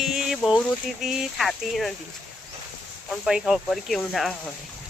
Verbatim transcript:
બહુ રોતી હતી, ખાતી નથી, પણ પછી ખબર પડી કેવું ના હોય.